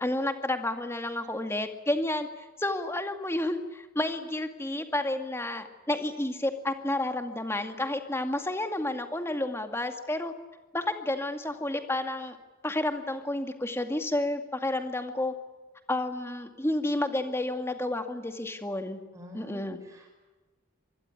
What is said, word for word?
Ano, nagtrabaho na lang ako ulit, ganyan. So, alam mo yun, may guilty pa rin na naiisip at nararamdaman kahit na masaya naman ako na lumabas. Pero bakit gano'n sa huli parang pakiramdam ko hindi ko siya deserve, pakiramdam ko, um, hindi maganda yung nagawa kong desisyon. Hmm. Mm.